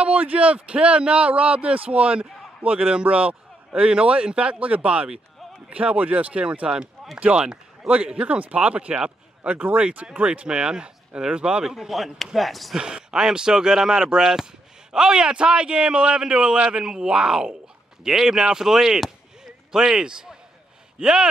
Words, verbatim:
Boy Jeff cannot rob this one. Look at him, bro. Hey, you know what? In fact, look at Bobby. Cowboy Jeff's camera time. Done. Look at, here comes Papa Cap. A great, great man. And there's Bobby. One best. I am so good, I'm out of breath. Oh yeah, tie game eleven to eleven. Wow. Gabe now for the lead. Please. Yes.